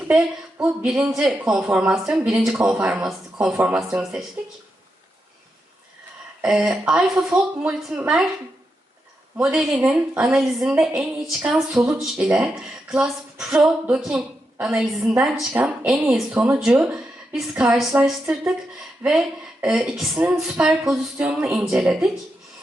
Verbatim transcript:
Ve bu birinci konformasyon, birinci konformasyon, konformasyonu seçtik. E, AlphaFold multimer modelinin analizinde en iyi çıkan sonuç ile Class Pro Docking analizinden çıkan en iyi sonucu biz karşılaştırdık ve e, ikisinin süperpozisyonunu inceledik.